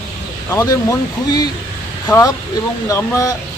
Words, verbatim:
আমাদের মন খুবই খারাপ এবং আমরা